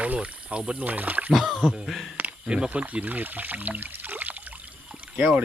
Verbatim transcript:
เผาโหลดเผาบดหน่วยเห็นบางคนกินเห็ดแก้ว